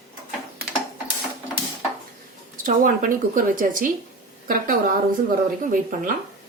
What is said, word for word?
Stove on பண்ணி cooker வச்சாச்சு. கரெக்டா ஒரு ஆறு விசில் வர வரைக்கும் வெயிட் பண்ணலாம்.